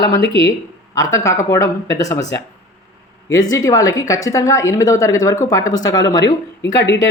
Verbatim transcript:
చాలామందికి అర్థం కాకపోవడం పెద్ద సమస్య. ఎస్జిటి వాళ్ళకి ఖచ్చితంగా ఎనిమిదవ తరగతి వరకు పాఠ్యపుస్తకాలు మరియు ఇంకా డీటెయిల్